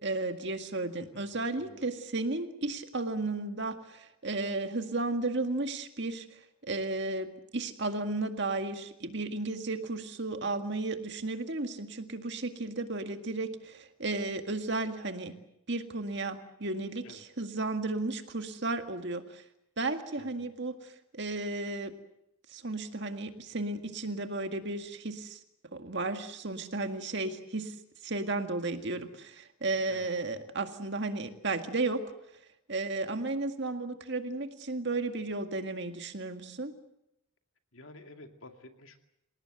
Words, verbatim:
eee, diye söyledin. Özellikle senin iş alanında, eee, hızlandırılmış bir, eee, iş alanına dair bir İngilizce kursu almayı düşünebilir misin? Çünkü bu şekilde, böyle, direkt, eee, özel, hani, bir konuya Evet. yönelik hızlandırılmış kurslar oluyor. Belki, hani, bu, eee, sonuçta, hani, senin içinde böyle bir his var. Sonuçta, hani, şey, his şeyden dolayı diyorum, Evet. eee, aslında, hani, belki de yok. Eee, ama en azından bunu kırabilmek için böyle bir yol denemeyi düşünür müsün? Yani, evet, bahsetmiş